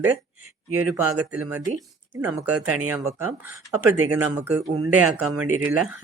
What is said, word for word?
ഈ ഒരു പാകത്തിൽ മതി. നമുക്കത് തണിയാൻ വെക്കാം. അപ്പോഴത്തേക്ക് നമുക്ക് ഉണ്ടയാക്കാൻ വേണ്ടിയിട്ടുള്ള